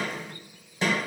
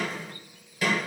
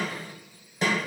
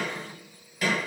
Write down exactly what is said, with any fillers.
(no speech)